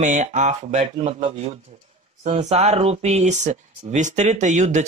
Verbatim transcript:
में of battle मतलब युद्ध, संसार रूपी इस विस्तृत युद्ध